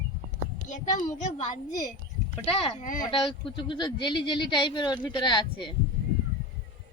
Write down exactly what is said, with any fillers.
একটা মুখে বাজছে ওটা ওটা ওই কুচু কুচু জেলি জেলি টাইপের ওর ভিতরে আছে।